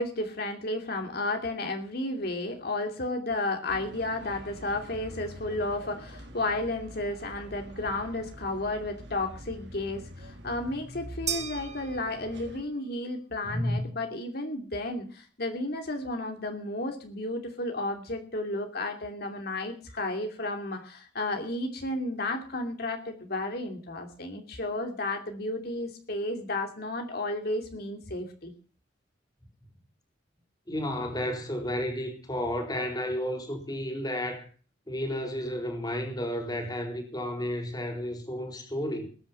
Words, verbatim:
differently from earth in every way. Also the idea that the surface is full of uh, violences and that ground is covered with toxic gas uh, makes it feel like a, li- a living healed planet. But even then, the Venus is one of the most beautiful object to look at in the night sky from uh, each, and that contract is very interesting. It shows that the beauty is space does not always mean safety. Yeah, that's a very deep thought, and I also feel that Venus is a reminder that every planet has its own story.